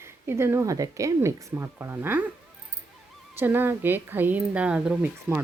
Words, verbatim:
ಇದನ್ನು ಅದಕ್ಕೆ ಮಿಕ್ಸ್ ಮಾಡ್ಕೊಳ್ಳೋಣ. ಚೆನ್ನಾಗಿ ಕೈಯಿಂದ ಆದರೂ ಮಿಕ್ಸ್ ಮಾಡಿ